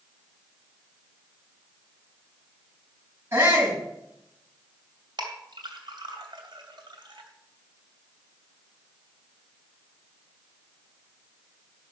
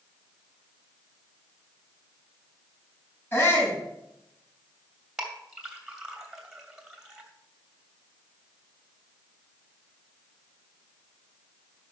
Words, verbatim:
Hey,